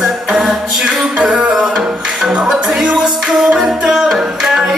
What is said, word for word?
At you, girl, I'ma tell you what's going down tonight.